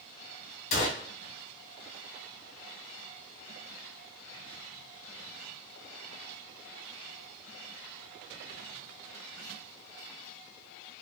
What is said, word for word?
(no speech)